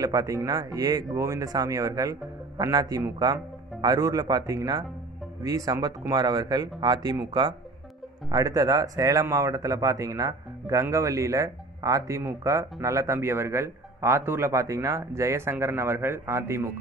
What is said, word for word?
இதில் பார்த்தீங்கன்னா ஏ கோவிந்தசாமி அவர்கள் அதிமுக, அரூரில் பார்த்தீங்கன்னா வி சம்பத்குமார் அவர்கள் அதிமுக. அடுத்ததாக சேலம் மாவட்டத்தில் பார்த்தீங்கன்னா கங்கவல்லியில் அதிமுக நல்ல தம்பி அவர்கள், ஆத்தூரில் பார்த்தீங்கன்னா ஜெயசங்கரன் அவர்கள் அதிமுக.